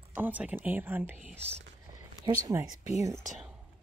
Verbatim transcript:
Oh, it's like an Avon piece. Here's a nice butte.